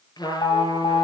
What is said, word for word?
(no speech)